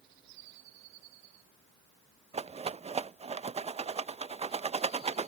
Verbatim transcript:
(no speech)